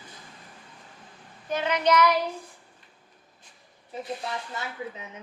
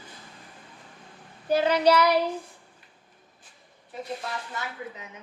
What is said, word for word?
Tara guys. So it's a past man for the